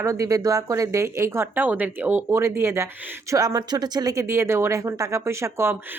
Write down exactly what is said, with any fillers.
আরও দিবে, দোয়া করে দেয় এই ঘরটা ওদেরকে ওরে দিয়ে দেয়, আমার ছোট ছেলেকে দিয়ে দেয়, ওর এখন টাকা পয়সা কম,